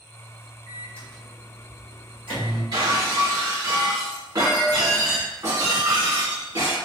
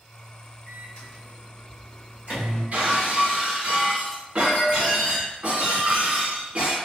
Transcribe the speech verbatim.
(no speech)